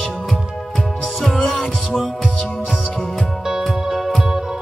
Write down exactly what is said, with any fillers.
So I just want you